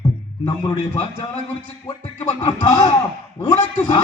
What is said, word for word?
நம்மளுடைய பாஞ்சாலம் குறிச்சு கோட்டைக்கு வந்தா உனக்கு